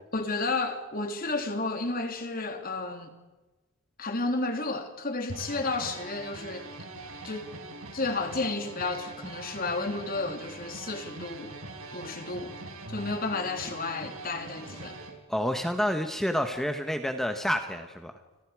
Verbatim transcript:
我觉得我去的时候，因为是嗯还没有那么热，特别是七月到十月，就是就最好建议是不要去，可能室外温度都有就是四十度、五十度，就没有办法在室外待的基本。哦，相当于七月到十月是那边的夏天是吧？